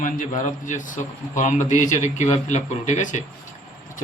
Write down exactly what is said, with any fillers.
মান যে ভারত যে ফর্মটা দিয়েছে এটা কীভাবে ফিল আপ করবো, ঠিক আছে।